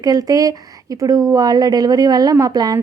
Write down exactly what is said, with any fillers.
వెళ్తే ఇప్పుడు వాళ్ళ డెలివరీ వల్ల మా ప్లాన్స్